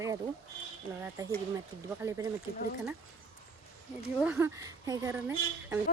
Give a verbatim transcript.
আৰু ল'ৰা এটা হেৰি মাতি দিব, কালি পেলাই মাটি পৰীক্ষা না দিব, সেইকাৰণে আমি